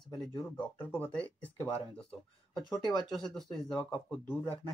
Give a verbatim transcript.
सबसे पहले जरूर डॉक्टर को बताइए इसके बारे में दोस्तों। और छोटे बच्चों से दोस्तों इस दवा को आपको दूर रखना है।